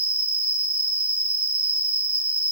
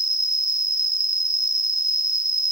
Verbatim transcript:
(no speech)